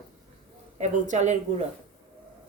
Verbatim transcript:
এবং চালের গুঁড়া।